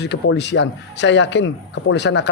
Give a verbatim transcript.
kepolisian. Saya yakin kepolisian akan